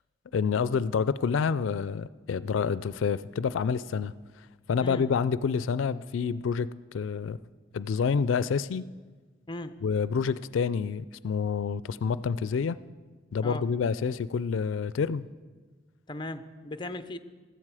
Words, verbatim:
ان قصدي الدرجات كلها آه، در- في- بتبقى في اعمال السنه. فانا بقى بيبقى امم. عندي كل سنه في بروجكت الديزاين ده اساسي، امم. وبروجكت تاني اسمه تصميمات تنفيذيه، ده برضو اه. بيبقى اساسي كل ترم. تمام، بتعمل فيه إيه؟